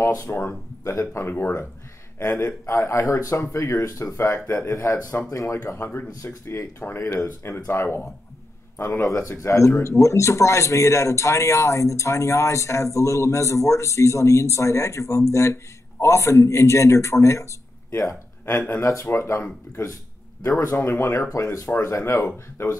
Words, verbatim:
small storm that hit Punta Gorda. And it, I, I heard some figures to the fact that it had something like one hundred sixty-eight tornadoes in its eye wall. I don't know if that's exaggerated. It wouldn't surprise me. It had a tiny eye, and the tiny eyes have the little mesovortices on the inside edge of them that often engender tornadoes. Yeah, and, and that's what, um, because there was only one airplane, as far as I know, that was